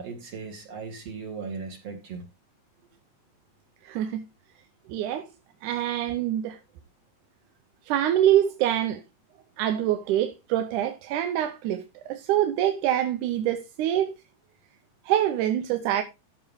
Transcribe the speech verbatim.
It says, I see you, I respect you. Yes, and families can advocate, protect, and uplift so they can be the safe haven society.